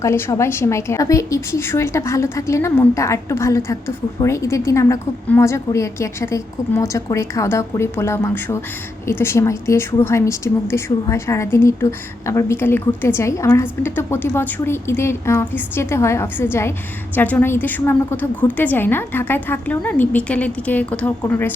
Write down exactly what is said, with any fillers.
সকালে সবাই সেমাই খায়। তবে ইপসির শরীরটা ভালো থাকলে না মনটা আরটু ভালো থাকতো ফুরফুরে। ঈদের দিন আমরা খুব মজা করি আর কি, একসাথে খুব মজা করে খাওয়া দাওয়া করি, পোলাও মাংস এই তো সেমাই দিয়ে শুরু হয়, মিষ্টি মুখ দিয়ে শুরু হয়, সারাদিনই একটু আবার বিকালে ঘুরতে যাই। আমার হাজব্যান্ডের তো প্রতি বছরই ঈদের অফিস যেতে হয়, অফিসে যায়, যার জন্য ঈদের সময় আমরা কোথাও ঘুরতে যাই না। ঢাকায় থাকলেও না বিকেলের দিকে কোথাও কোনো